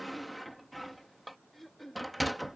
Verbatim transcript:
(no speech)